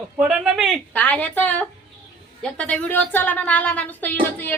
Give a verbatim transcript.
पडन ना मी काय येत एक तर व्हिडिओ चला ना आला ना नुसतं इडच